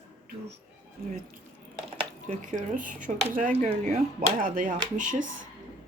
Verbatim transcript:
Dur. Evet. Döküyoruz. Çok güzel görünüyor. Bayağı da yapmışız.